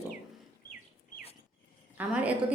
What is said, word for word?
আমার এতদিন